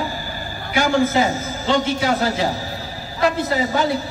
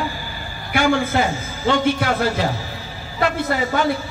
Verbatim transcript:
common sense, logika saja. Tapi saya balik